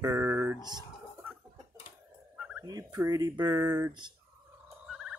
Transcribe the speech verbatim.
birds. You pretty birds.